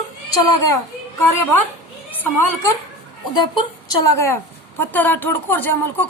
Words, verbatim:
चला गया। कार्यभार संभाल कर उदयपुर चला गया। फत्तर राठौड़ को और जयमल को